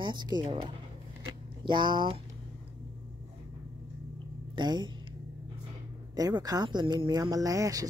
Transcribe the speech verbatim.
mascara. Y'all, they they were complimenting me on my lashes.